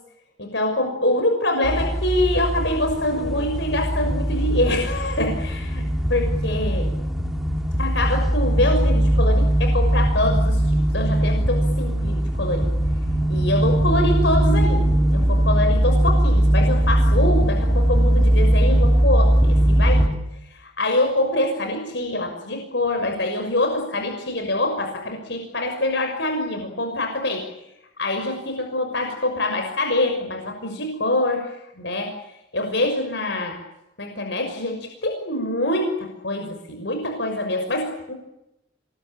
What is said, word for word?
Então, o único problema é que eu acabei gostando muito e gastando muito dinheiro. Porque acaba que tu vê os livros de colorir, tu quer comprar todos os tipos. Eu já devo ter uns cinco livros de colorir. E eu não colori todos ainda. Eu vou colorindo aos pouquinhos. Mas eu faço um, daqui a pouco eu mudo de desenho e vou pro outro. E assim vai. Aí eu comprei as canetinhas, lápis de cor, mas daí eu vi outras canetinhas. Deu, opa, essa canetinha aqui parece melhor que a minha, vou comprar também. Aí já fica com vontade de comprar mais caneta, mais lápis de cor, né? Eu vejo na, na internet, gente, que tem muita coisa assim, muita coisa mesmo, mas